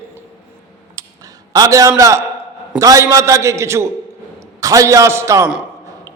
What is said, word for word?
আগে আমরা গাই মাতাকে কিছু খাইয়ে আসতাম,